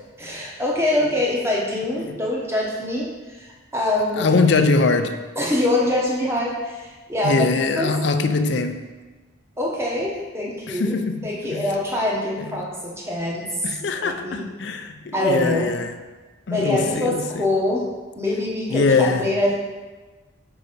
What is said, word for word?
Okay, okay, if I do, don't judge me. I Um, won't judge you hard. you won't judge me hard. Yeah, but Yeah, I- first, I'll keep it tame. okay, thank you. Thank you. And I'll try and give Crocs a chance, maybe. I don't Yeah, know. yeah. But We'll yeah, this see, we'll was see. cool. Maybe we can chat Yeah. later.